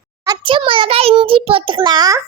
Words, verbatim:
அச்சா மிளகாய் இஞ்சி போட்டுக்கலாம்.